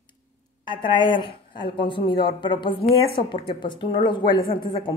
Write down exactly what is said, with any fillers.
atraer al consumidor, pero pues ni eso, porque pues tú no los hueles antes de comprar.